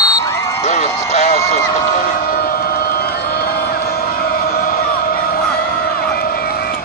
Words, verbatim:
Выезд полосы с